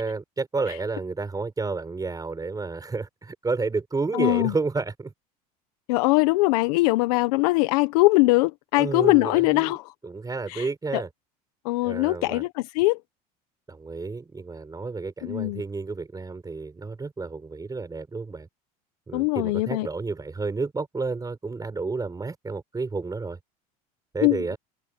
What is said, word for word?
chắc có lẽ là người ta hổng có cho bạn vào để mà có thể được cứu Ờ. như vậy, đúng hông bạn? Trời ơi, đúng rồi bạn, ví dụ mà vào trong đó thì ai cứu mình được, ai cứu mình Ừ, nổi nữa đâu. đấy, cũng khá là tiếc Đ ha. ờ, nước Ờ, chảy và rất là xiết. đồng ý, nhưng mà nói về cái cảnh quan Ừm. thiên nhiên của Việt Nam thì nó rất là hùng vĩ, rất là đẹp, đúng hông bạn? Ừm, Đúng khi mà rồi có á thác bạn. đổ như vậy, hơi nước bốc lên thôi cũng đã đủ làm mát cả một cái vùng đó rồi. Thế thì Ừm. á